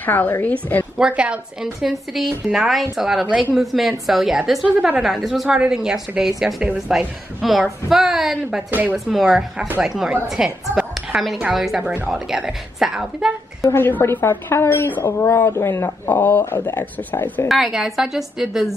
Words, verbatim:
calories. And workouts intensity nine, so a lot of leg movement. So yeah, this was about a nine. This was harder than yesterday's. Yesterday was like more fun, but today was more, I feel like, more intense. But how many calories I burned all together, so I'll be back. two hundred forty-five calories overall during the, all of the exercises. All right guys, so I just did the